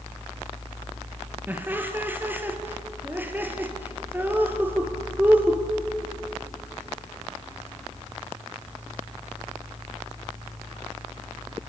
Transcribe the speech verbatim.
(no speech)